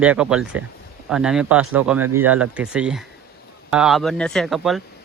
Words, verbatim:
બે કપલ છે અને અમે પાંચ લોકો અમે બીજા અલગથી છીએ. આ બંને છે કપલ